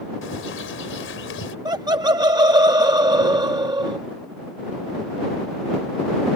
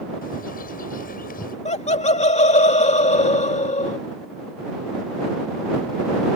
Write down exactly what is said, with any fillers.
(no speech)